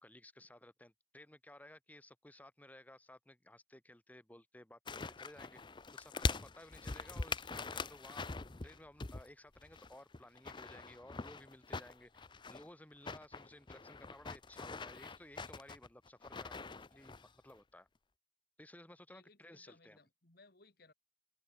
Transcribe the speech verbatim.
Colleagues के साथ रहते हैं। ट्रेन में क्या रहेगा कि सब कोई साथ में रहेगा, साथ में हंसते खेलते बोलते बात करते चले जाएंगे, तो सफर का पता भी नहीं चलेगा। और तो वहाँ ट्रेन में हम एक साथ रहेंगे तो और प्लानिंग भी हो जाएंगी और लोग भी मिलते जाएंगे, लोगों से मिलना, उनसे इंटरेक्शन करना बड़ा अच्छा होता है। यही तो यही तो हमारी मतलब सफर का मतलब होता है। तो इस वजह से मैं सोच रहा हूँ कि ट्रेन से चलते हैं। मैं वही कह रहा